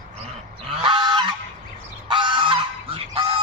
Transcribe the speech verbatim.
(no speech)